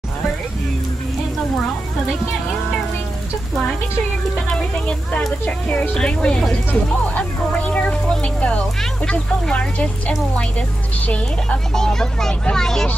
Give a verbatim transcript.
birds in the world, so they can't use their wings to fly. Make sure you're keeping everything inside the truck here. Should get really close to oh, a greater flamingo, which is the largest and lightest shade of all the flamingo species.